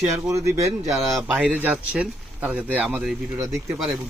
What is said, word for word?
share করে দিবেন, যারা বাইরে যাচ্ছেন তারা যাতে আমাদের এই ভিডিওটা দেখতে পারে এবং